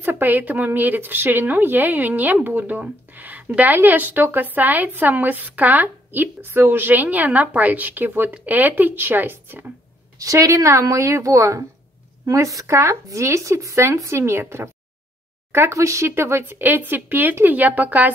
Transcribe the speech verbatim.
поэтому мерить в ширину я ее не буду. Далее, что касается мыска и сужения на пальчике вот этой части. Ширина моего мыска десять сантиметров. Как высчитывать эти петли, я показываю